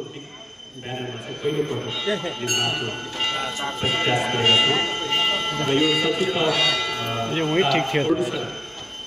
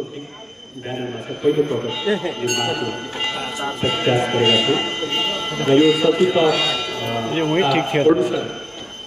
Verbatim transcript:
ब्यानरमा चाहिँ पहिलो पटक निर्माणको प्रयास गरेका छौँ र यो चलचित्र ठिक थियो।